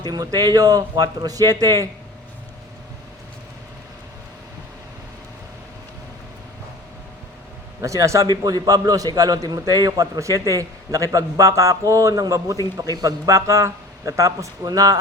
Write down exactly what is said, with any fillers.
Timoteo four seven. Na sinasabi po ni Pablo sa ikalawang Timoteo four seven, nakipagbaka ako ng mabuting pakipagbaka, natapos ko na